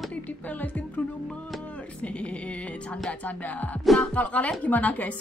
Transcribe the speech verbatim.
di peletin Bruno Mars. Hehehe, canda-canda. Nah, kalau kalian gimana guys?